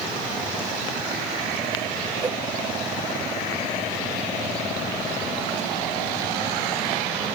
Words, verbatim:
(no speech)